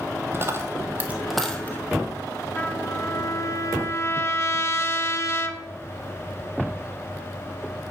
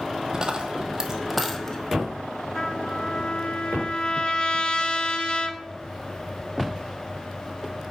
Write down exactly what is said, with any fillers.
(no speech)